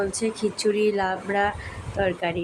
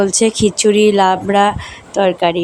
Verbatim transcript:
বলছে খিচুড়ি লাবড়া তরকারি।